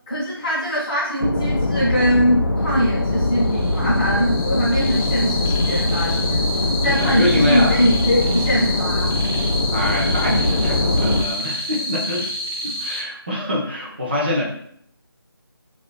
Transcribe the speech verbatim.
可是它这个刷新机制跟旷野其实挺麻烦的，它变成现实时间刷新，但它里面你可以无限刷。哎，那你这太过分了。我我发现了，